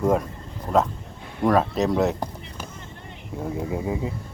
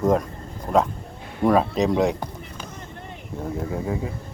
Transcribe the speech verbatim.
เพื่อนนู่นน่ะนู่นน่ะเต็มเลยเดี๋ยวเดี๋ยวเดี๋ยวเดี๋ยว